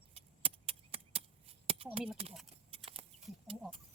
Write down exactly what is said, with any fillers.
ต้องเอามีดมาตีออกนี่อันนี้ออก